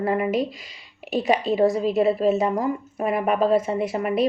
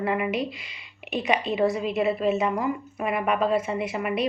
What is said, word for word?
ఉన్నానండి. ఇక ఈరోజు వీడియోలోకి వెళ్దాము. మన బాబాగారి సందేశం అండి.